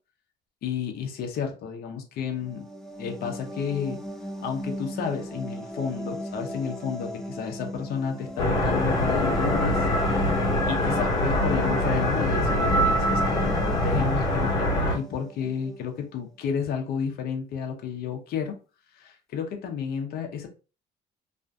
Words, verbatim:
Y, y sí es cierto, digamos que mm, eh, pasa que aunque tú sabes en el fondo, sabes en el fondo que quizás esa persona te está buscando para algo más y quizás puedes poner un freno y decir, oye, mira, sabes que dejemos por aquí porque creo que tú quieres algo diferente a lo que yo quiero. Creo que también entra esa